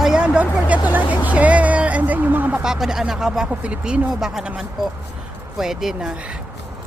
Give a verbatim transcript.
Ayan, don't forget to like and share. And then yung mga mapapadaan na kapwa ko Pilipino, baka naman po pwede na